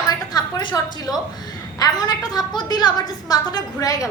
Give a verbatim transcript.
আমার একটা থাপ্পড়ে শট ছিল, এমন একটা থাপ্পড় দিল আমার জাস্ট মাথাটা ঘুরাই গেল।